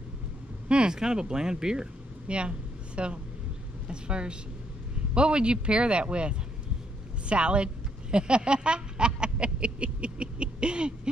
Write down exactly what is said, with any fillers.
Hmm. It's kind of a bland beer. Yeah. So, as far as, what would you pair that with? Salad?